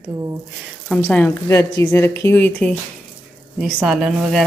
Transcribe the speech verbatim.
तो हमसायों के घर चीज़ें रखी हुई थी, ये सालन वगैरह